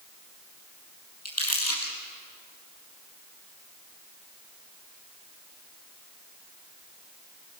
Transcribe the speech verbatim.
(no speech)